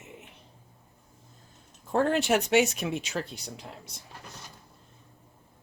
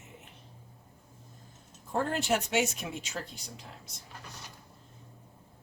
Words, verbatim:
Quarter inch headspace can be tricky sometimes.